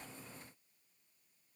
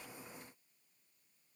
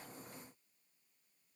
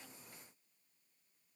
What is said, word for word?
(no speech)